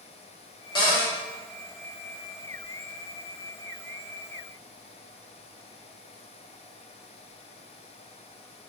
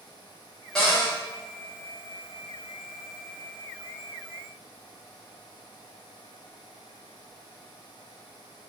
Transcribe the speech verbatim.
(no speech)